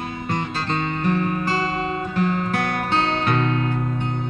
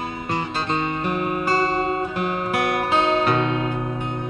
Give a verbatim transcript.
(no speech)